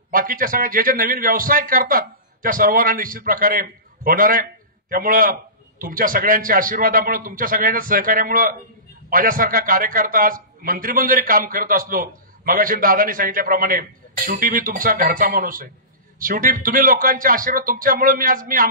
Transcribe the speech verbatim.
बाकीच्या सगळ्या जे जे नवीन व्यवसाय करतात त्या सर्वांना निश्चित प्रकारे होणार आहे। त्यामुळं तुमच्या सगळ्यांच्या आशीर्वादामुळे, तुमच्या सगळ्यांच्या सहकार्यामुळे माझ्यासारखा कार्यकर्ता आज मंत्रिमंडळी काम करत असलो, मगाशी दादांनी सांगितल्याप्रमाणे शेवटी मी तुमचा घरचा माणूस आहे। शेवटी तुम्ही लोकांचे आशीर्वाद तुमच्यामुळे मी आज मी